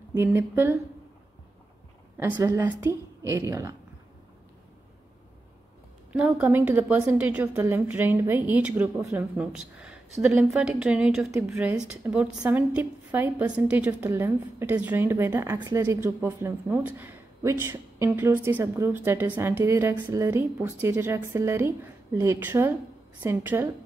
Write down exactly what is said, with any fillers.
the nipple as well as the areola. Now coming to the percentage of the lymph drained by each group of lymph nodes. So the lymphatic drainage of the breast, about seventy-five percent of the lymph, it is drained by the axillary group of lymph nodes, which includes the subgroups that is anterior axillary, posterior axillary, lateral, central